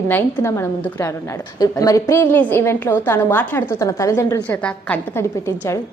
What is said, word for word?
Ninth న మన ముందుకు రానున్నాడు. మరి ప్రీ రిలీజ్ ఈవెంట్ లో తాను మాట్లాడుతూ తన తల్లిదండ్రుల చేత కంటతడి పెట్టించాడు.